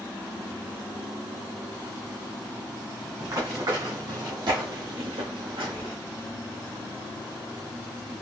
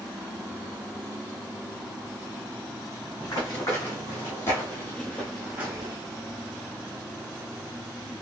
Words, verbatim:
(no speech)